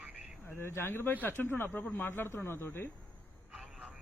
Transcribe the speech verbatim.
అదే జాంగీర్ భాయ్ టచ్ ఉంటున్నా, అప్పుడప్పుడు మాట్లాడుతున్నావు నాతోటి.